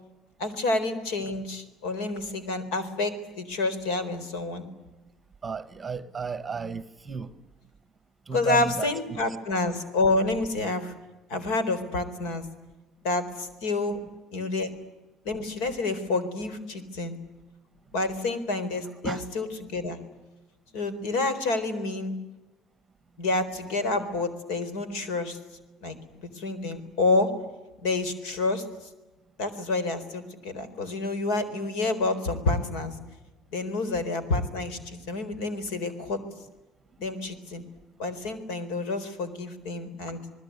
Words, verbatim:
actually change, or let me say, can affect the trust you have in someone. Uh, I, I, I feel Because totally I've that seen it. partners, or let me say, I've I've heard of partners that still, you know, they let me should I say they forgive cheating, but at the same time they they are still together. So did that actually mean they are together, but there is no trust like between them, or there is trust? That is why they are still together. Because you know you are you hear about some partners, they knows that their partner is cheating. Maybe let me say they caught them cheating, but at the same time they'll just forgive them and